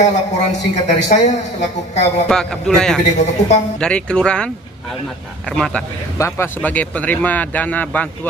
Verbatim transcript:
Laporan singkat dari saya selaku Pak Abdullah ya, dari Kelurahan Armata. Bapak sebagai penerima dana bantuan